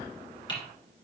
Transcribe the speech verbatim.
(no speech)